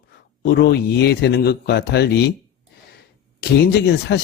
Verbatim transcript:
이해되는 것과 달리 개인적인 사실